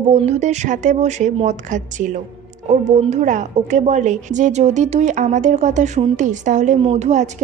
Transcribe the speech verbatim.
বন্ধুদের সাথে বসে মদ খাচ্ছিল। ওর বন্ধুরা ওকে বলে যে যদি তুই আমাদের কথা শুনতিস তাহলে মধু আজকে